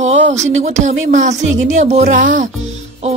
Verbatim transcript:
โอ้ฉันนึกว่าเธอไม่มาสิกันเนี่ยโบราโอ้